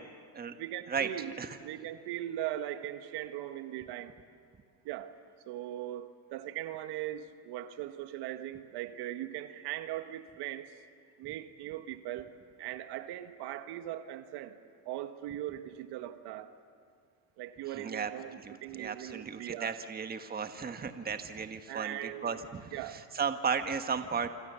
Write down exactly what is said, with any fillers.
Uh, we can right. feel we can feel the like ancient Rome in the time. Yeah. So the second one is virtual socializing. Like uh, you can hang out with friends, meet new people, and attend parties or concert all through your digital avatar. Like you are in your Yeah, home sitting absolutely, using absolutely. V R. That's really fun. That's really fun And because yeah, some part, eh, some part